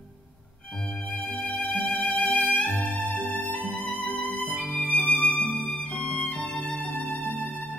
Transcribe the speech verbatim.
(no speech)